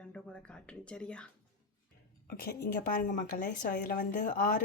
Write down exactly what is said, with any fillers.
ரெண்டு உங்களை காட்டுறேன் சரியா. ஓகே, இங்கே பாருங்கள் மக்களே. ஸோ இதில் வந்து ஆறு